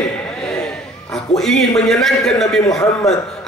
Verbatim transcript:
Aku ingin menyenangkan Nabi Muhammad.